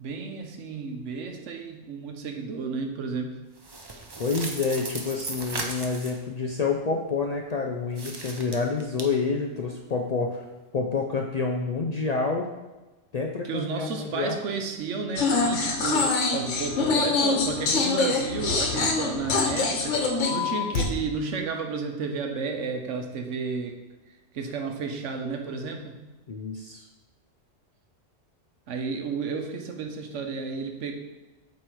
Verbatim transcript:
bem assim, besta e com muito seguidor, né? Por exemplo. Pois é, tipo assim, um exemplo disso é o Popó, né, cara? O Whindersson viralizou ele, trouxe o Popó, Popó campeão mundial. Que os nossos pais conheciam, né? Só que aqui no Brasil, na época, não tinha aquele. Não chegava, por exemplo, T V aberta, aquelas T V. Aqueles canal fechado, né, por exemplo? Isso. Aí eu fiquei sabendo dessa história, aí ele pegou.